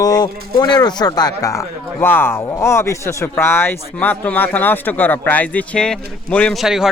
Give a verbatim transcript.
পনেরোশো টাকা। ওয়াও, অবিশ্বাস্য প্রাইস, মাত্র মাথা নষ্ট করা প্রাইস দিচ্ছে মরিয়ম শাড়ি ঘর।